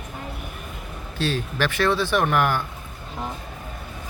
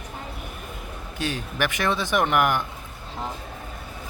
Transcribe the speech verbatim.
কি ব্যবসায়ী হতে চাও না?